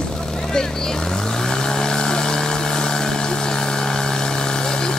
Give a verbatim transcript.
Да нет.